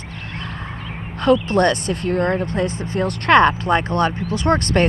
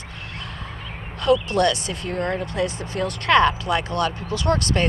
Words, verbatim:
hopeless, if you're in a place that feels trapped, like a lot of people's workspace